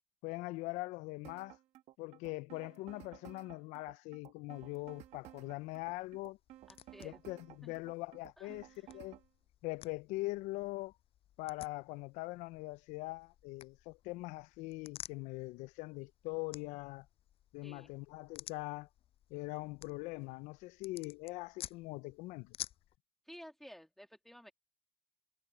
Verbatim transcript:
pueden ayudar a los demás, porque, por ejemplo, una persona normal así como yo, para acordarme algo, tengo que verlo varias veces, repetirlo, para cuando estaba en la universidad, eh, esos temas así que me decían de historia, de sí. matemática, era un problema. No sé si es así como te comento. Sí, así es, efectivamente.